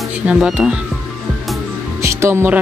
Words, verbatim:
Sino ba to? Si Tomura